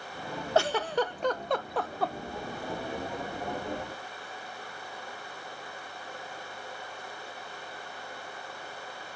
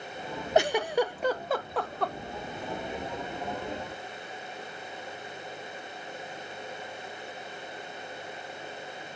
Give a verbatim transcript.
(no speech)